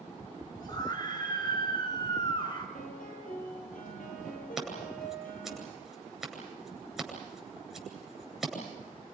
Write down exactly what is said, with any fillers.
(no speech)